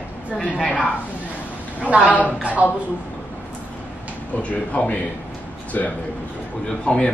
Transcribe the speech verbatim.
真的太辣，辣到超不舒服。我觉得泡面这两个也不错，我觉得泡面。